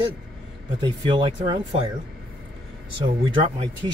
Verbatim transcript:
but they feel like they're on fire. So we dropped my t-shirt